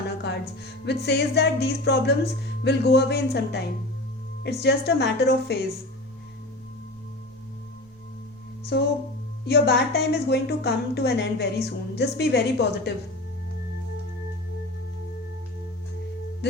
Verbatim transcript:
cards, which says that these problems will go away in some time. It's just a matter of phase. So your bad time is going to come to an end very soon. Just be very positive.